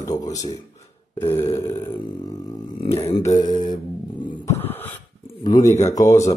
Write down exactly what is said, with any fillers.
così. Eh, niente, l'unica cosa